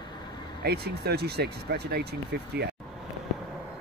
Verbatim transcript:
eighteen thirty-six, it's back in eighteen fifty-eight.